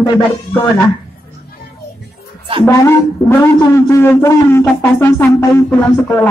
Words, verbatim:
berbalik sekolah. Dan belum ciri-ciri itu mengikat pasang sampai pulang sekolah.